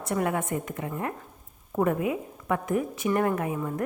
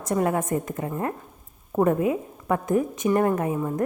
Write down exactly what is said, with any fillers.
பச்சை மிளகாய் சேர்த்துக்கிறேங்க. கூடவே பத்து சின்ன வெங்காயம் வந்து